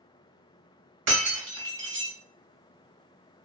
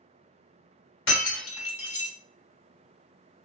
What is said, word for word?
(no speech)